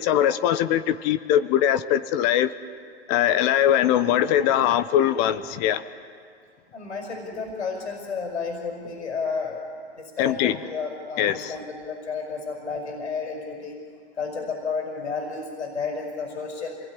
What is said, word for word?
It's our responsibility to keep the good aspects alive, uh, alive and modify the harmful ones. Yeah, And mythological culture's uh, life would be uh, described empty. here. Uh, Yes. mythological characters of lacking identity, culture that providing values, the guidance, the social